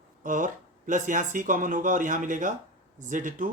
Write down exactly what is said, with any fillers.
और प्लस यहाँ सी कॉमन होगा और यहाँ मिलेगा जेड टू